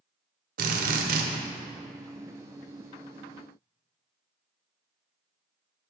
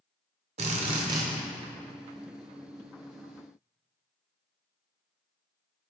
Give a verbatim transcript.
(no speech)